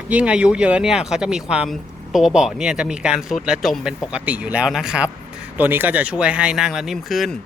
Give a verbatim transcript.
ยิ่งอายุเยอะเนี่ยเขาจะมีความตัวเบาะเนี่ยจะมีการซุดและจมเป็นปกติอยู่แล้วนะครับตัวนี้ก็จะช่วยให้นั่งแล้วนิ่มขึ้น